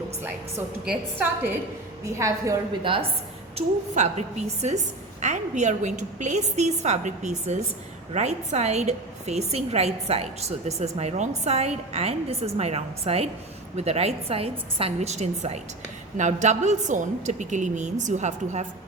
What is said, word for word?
looks like. So to get started, we have here with us two fabric pieces, and we are going to place these fabric pieces right side facing right side. So this is my wrong side and this is my wrong side, with the right sides sandwiched inside. Now double sewn typically means you have to have